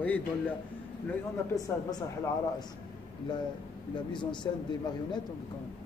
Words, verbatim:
ولا on appelle ça مثلا العرائس la mise en scène des marionnettes.